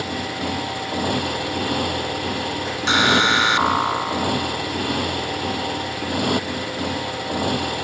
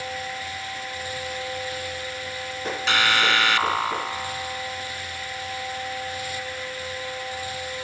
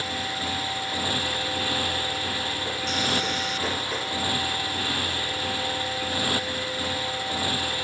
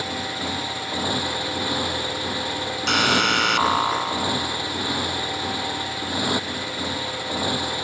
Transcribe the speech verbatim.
(no speech)